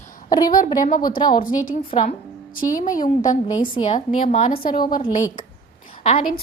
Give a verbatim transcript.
River Brahmaputra originating from Chimmayungdang Glacier near Manasarovar Lake and in